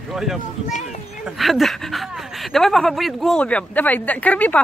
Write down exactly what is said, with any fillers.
Давай я буду. Давай папа будет голубем. Давай, корми папу.